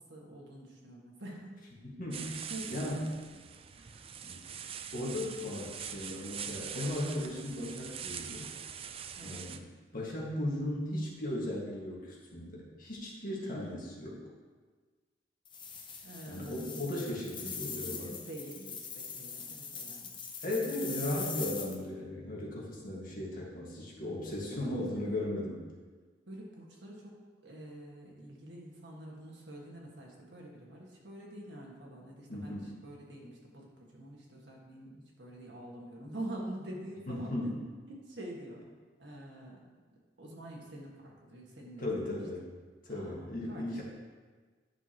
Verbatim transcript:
olduğunu düşünüyorum. Ya orada mesela ev arkadaşım Başak Burcu. Başak Burcu'nun hiçbir özelliği yok üstünde. Hiçbir tanesi yok. Yani o, o da şaşırtıcı oluyor. Değil. Evet, evet. Rahat bir adamdır yani. Öyle kafasına bir şey takmaz. Hiçbir obsesyon olduğunu görmedim. Böyle burçlara çok e, ilgili insanlara bunu söylediğinde mesela işte böyle biri var. Hiç böyle değil yani falan. Ya da işte ben hiç böyle değilim. İşte balık burcum ama işte özelliğim hiç böyle değil. Ağlamıyorum falan dediği zaman şey diyor. E, o zaman yükselin farklıdır. Yükselin. Tabii tabii. Tabii. İlk, ilk,